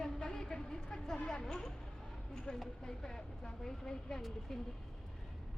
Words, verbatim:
జనరల్గా ఇక్కడ తీసుకొచ్చి చదివాను. ఇట్లా ఇట్లా ఇట్లా వెయిట్ వెయిట్గా అయింది పిండి.